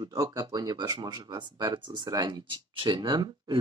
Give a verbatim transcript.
rzut oka, ponieważ może was bardzo zranić czynem